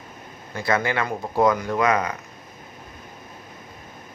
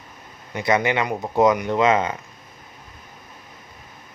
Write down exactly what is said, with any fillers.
ในการแนะนำอุปกรณ์หรือว่า